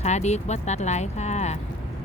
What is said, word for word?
ขาดีกว่าตัดหลายค่ะ